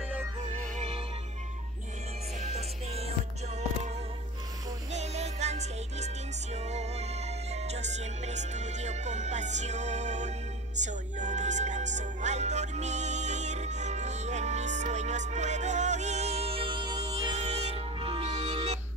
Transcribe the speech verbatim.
Mis actos veo yo con elegancia y distinción. Yo siempre estudio con pasión, solo descanso al dormir y en mis sueños puedo oír.